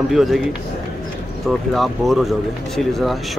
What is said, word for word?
भी हो जाएगी तो फिर आप बोर हो जाओगे, इसीलिए ज़रा